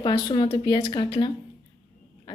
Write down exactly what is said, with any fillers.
পাঁচশো মতো পেঁয়াজ কাটলাম।